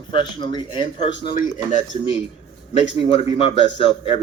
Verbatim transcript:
professionally and personally, and that to me makes me want to be my best self every